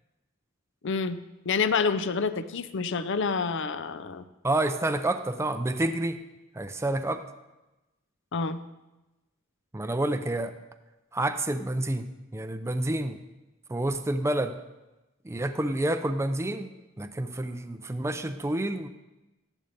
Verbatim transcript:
امم يعني بقى لو مشغله تكييف مشغله. اه يستهلك اكتر طبعا، بتجري هيستهلك اكتر. اه. ما انا بقول لك هي عكس البنزين، يعني البنزين في وسط البلد ياكل ياكل بنزين، لكن في ال- في المشي الطويل